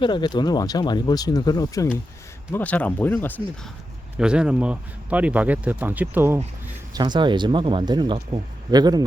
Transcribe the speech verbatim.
특별하게 돈을 왕창 많이 벌 수 있는 그런 업종이 뭐가 잘 안 보이는 것 같습니다. 요새는 뭐 파리바게트 빵집도 장사가 예전만큼 안 되는 것 같고, 왜 그런가